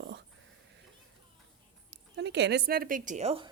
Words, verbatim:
Then again, it's not a big deal.